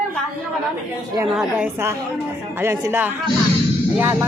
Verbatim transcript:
Ayan mga guys ha. Ayan sila. Ayan mga